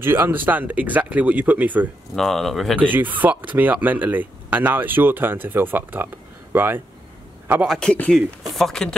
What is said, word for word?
Do you understand exactly what you put me through? No, not really. Because you fucked me up mentally, and now it's your turn to feel fucked up, right? How about I kick you? Fucking